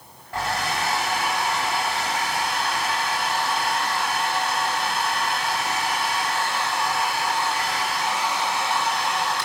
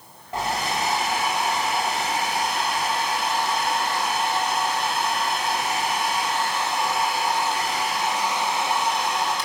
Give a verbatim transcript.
(no speech)